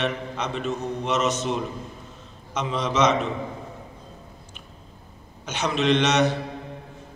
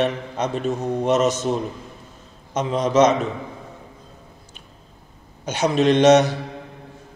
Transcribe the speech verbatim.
abduhu wa rasuluh. Amma ba'du. Alhamdulillah,